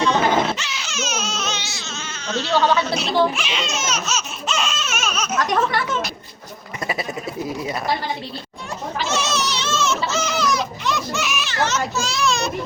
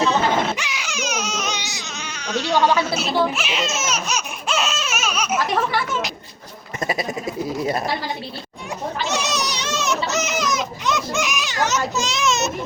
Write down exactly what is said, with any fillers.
O, baby, hawakan mo ito dito. Ate, hawak na ate. Kalma na si baby.